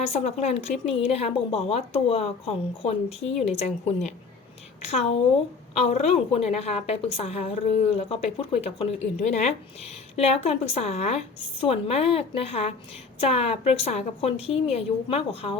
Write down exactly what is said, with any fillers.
สำหรับพลังงานคลิปนี้นะคะบ่งบอกว่าตัวของคนที่อยู่ในใจของคุณเนี่ยเขาเอาเรื่องของคุณเนี่ยนะคะไปปรึกษาหารือแล้วก็ไปพูดคุยกับคนอื่นๆด้วยนะแล้วการปรึกษาส่วนมากนะคะจะปรึกษากับคนที่มีอายุมากกว่าเขา